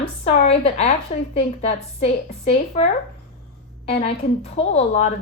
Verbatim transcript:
I'm sorry, but I actually think that's sa- safer and I can pull a lot of